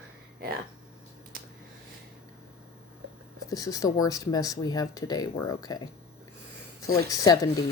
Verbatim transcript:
Yeah. If this is the worst mess we have today, we're okay. So like seventy.